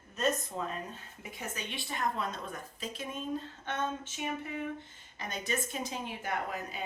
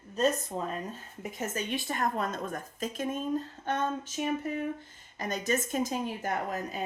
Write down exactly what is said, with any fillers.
this one because they used to have one that was a thickening um, shampoo, and they discontinued that one. And